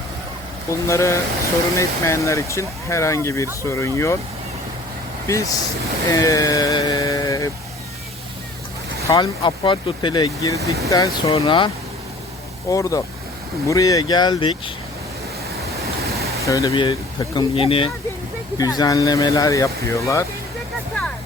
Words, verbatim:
Bunları sorun etmeyenler için herhangi bir sorun yok. Biz ee, Palm Apart Otel'e girdikten sonra orada buraya geldik. Şöyle bir takım yeni düzenlemeler yapıyorlar.